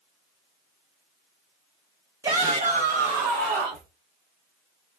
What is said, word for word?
Get off!